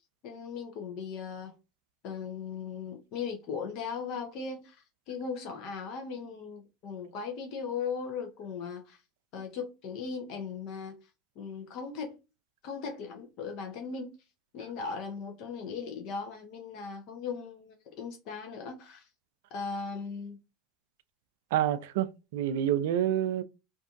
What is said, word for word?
Ừm, mình cũng bị ờ, ừm, mình bị cuốn theo vào cái cái guồng sống ảo á, mình cũng quay video rồi cũng ờ, ờ, chụp những cái hình ảnh mà ừm, không thật không thật lắm đối với bản thân mình, nên đó là một trong những cái lý do mà mình à, không dùng Insta nữa. Ờm, À thưa, vì ví dụ như